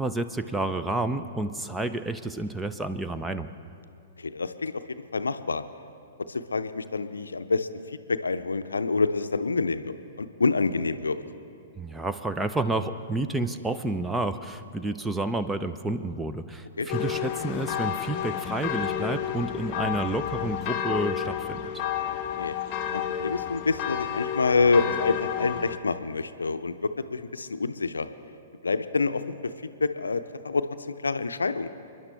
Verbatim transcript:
Aber setze klare Rahmen und zeige echtes Interesse an ihrer Meinung. Okay, das klingt auf jeden Fall machbar. Trotzdem frage ich mich dann, wie ich am besten Feedback einholen kann, ohne dass es dann unangenehm wirkt und unangenehm wirkt. Ja, frag einfach nach Meetings offen nach, wie die Zusammenarbeit empfunden wurde. Okay? Viele schätzen es, wenn Feedback freiwillig bleibt und in einer lockeren Gruppe stattfindet. Okay, manchmal klingt es so ein bisschen, als ob ich manchmal es einfach allen recht machen möchte und wirkt dadurch ein bisschen unsicher. Bleibe ich denn offen für Feedback, äh, treffe aber trotzdem klare Entscheidungen?